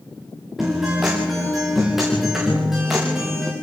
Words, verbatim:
(no speech)